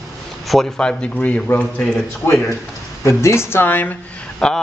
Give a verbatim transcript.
forty-five degree rotated square. But this time